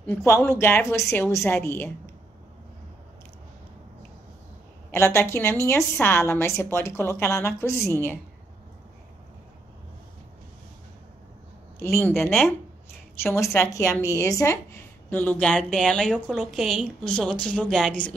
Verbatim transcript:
Em qual lugar você usaria? Ela tá aqui na minha sala, mas você pode colocar lá na cozinha. Linda, né? Deixa eu mostrar aqui a mesa no lugar dela e eu coloquei os outros lugares,